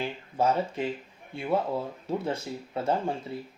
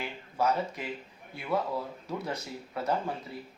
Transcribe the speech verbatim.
भारत के युवा और दूरदर्शी प्रधानमंत्री